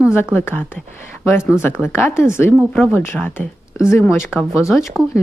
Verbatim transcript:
закликати. Весну закликати, зиму проводжати. Зимочка в возочку,